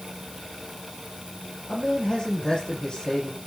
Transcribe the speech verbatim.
A man has invested his savings